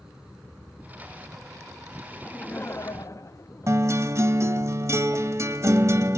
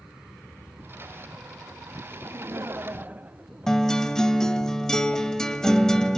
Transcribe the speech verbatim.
(no speech)